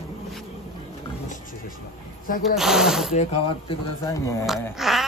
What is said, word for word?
桜井さんの撮影変わってくださいね。